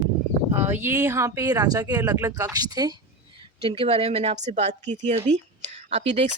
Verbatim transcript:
आ, ये यहाँ पे राजा के अलग अलग कक्ष थे जिनके बारे में मैंने आपसे बात की थी अभी। आप ये देख